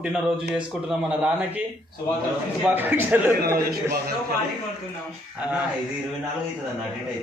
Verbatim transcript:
పుట్టినరోజు చేసుకుంటున్నాం మన రానకి శుభాకాంక్షలు.